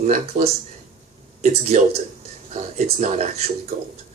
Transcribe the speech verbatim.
necklace, it's gilded. Uh, it's not actually gold.